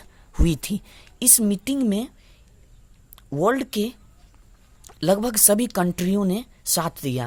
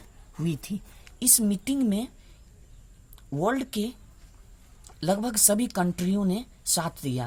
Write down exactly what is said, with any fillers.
हुई थी। इस मीटिंग में वर्ल्ड के लगभग सभी कंट्रियों ने साथ दिया।